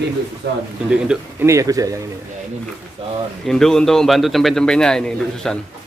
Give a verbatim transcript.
Induk Susan. Induk induk ini ya Gus ya yang ini. Ya ini induk Susan. Induk untuk membantu cempen-cempennya ini induk Susan.